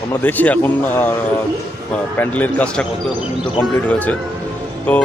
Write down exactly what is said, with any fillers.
আমরা দেখছি এখন প্যান্ডেলের কাজটা কত পর্যন্ত কমপ্লিট হয়েছে।